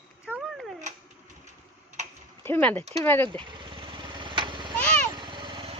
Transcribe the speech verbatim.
ठेव मध्ये ठेव मध्ये दे